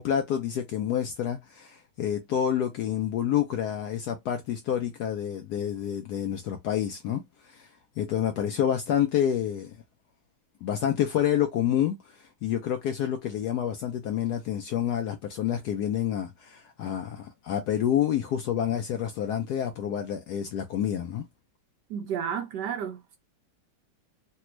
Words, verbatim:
Plato dice que muestra eh, todo lo que involucra esa parte histórica de, de- de- de nuestro país, ¿no? Entonces me pareció bastante, bastante fuera de lo común y yo creo que eso es lo que le llama bastante también la atención a las personas que vienen a, a- a Perú y justo van a ese restaurante a probar la, es la comida, ¿no? Ya, claro.